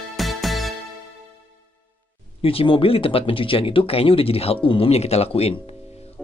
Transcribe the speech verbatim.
Nyuci mobil di tempat pencucian itu kayaknya udah jadi hal umum yang kita lakuin.